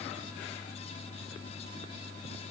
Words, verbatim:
(no speech)